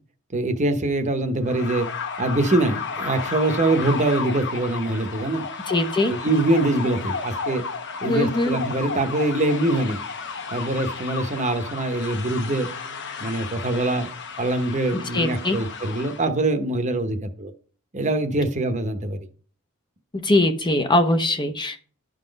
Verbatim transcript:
তো ইতিহাস থেকে এটাও জানতে পারি যে আ বেশি না একশো বছর আগে ভোট দেওয়ার অধিকার ছিল না মহিলাদের, জানো? জি, জি। ইউরোপিয়ান দেশগুলোতে। আজকে হুম, ইতিহাস থেকে হুম। জানতে পারি। তারপরে এগুলো এমনি হয়নি। তারপরে সমালোচনা, আলোচনা এগুলোর বিরুদ্ধে মানে কথা বলা, পার্লামেন্টে জি, নিয়ে জি। আসলো ইত্যাদিগুলো। তারপরে মহিলারা অধিকার পেল। এটাও ইতিহাস থেকে আমরা জানতে পারি। জি, জি, অবশ্যই।